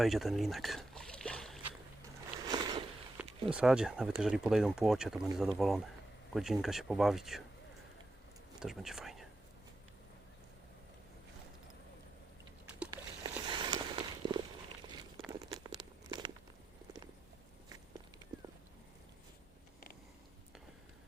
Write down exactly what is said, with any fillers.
Wejdzie ten linek. W zasadzie, nawet jeżeli podejdą płocie, to będę zadowolony. Godzinkę się pobawić. Też będzie fajnie.